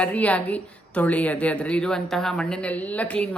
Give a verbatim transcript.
ಸರಿಯಾಗಿ ತೊಳೆಯದೆ ಅದರಲ್ಲಿರುವಂತಹ ಮಣ್ಣನ್ನೆಲ್ಲ ಕ್ಲೀನ್